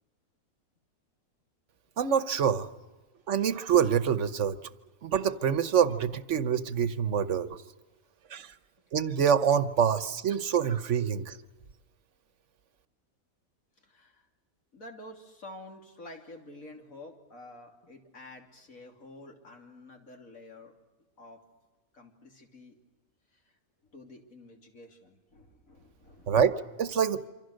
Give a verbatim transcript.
I'm not sure. I need to do a little research. But the premise of detective investigation murders in their own past seems so intriguing. That does sounds like a brilliant hope. Uh, it adds a whole another layer of complicity to the investigation. Right? It's like the